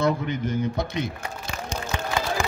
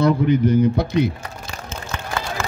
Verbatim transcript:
नौकरी देंगे पक्की।